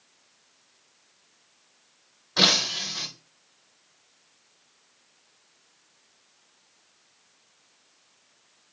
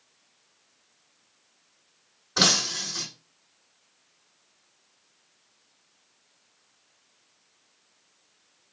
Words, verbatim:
(no speech)